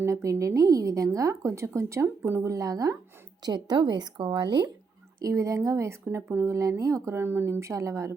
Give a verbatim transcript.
ఉన్న పిండిని ఈ విధంగా కొంచెం కొంచెం పునుగుల్లాగా చేత్తో వేసుకోవాలి. ఈ విధంగా వేసుకున్న పునుగులని ఒక రెండు మూడు నిమిషాల వరకు